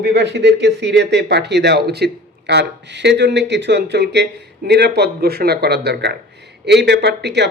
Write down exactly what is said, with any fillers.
অভিবাসীদেরকে সিরিয়াতে পাঠিয়ে দেওয়া উচিত, আর সেজন্য কিছু অঞ্চলকে নিরাপদ ঘোষণা করার দরকার। এই ব্যাপারটিকে